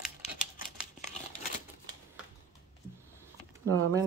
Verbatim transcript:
Nuevamente